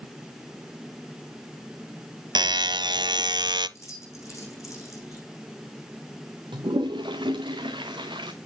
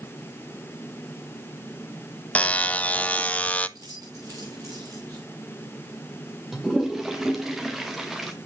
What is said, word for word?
(no speech)